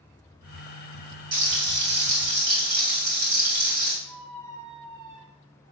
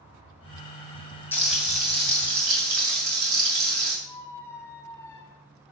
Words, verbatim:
(no speech)